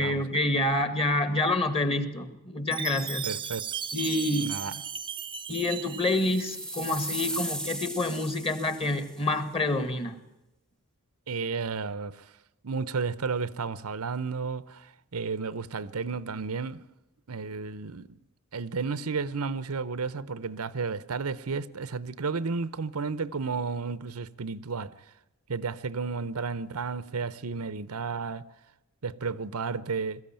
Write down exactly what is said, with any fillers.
Ok, ya, ya, ya lo noté, listo. Muchas gracias. Perfecto. Y, Nada. y en tu playlist, como así, como qué tipo de música es la que más predomina. Eh, mucho de esto de lo que estamos hablando. Eh, me gusta el techno también. El, el techno sí que es una música curiosa porque te hace estar de fiesta. O sea, creo que tiene un componente como incluso espiritual, que te hace como entrar en trance, así meditar, despreocuparte.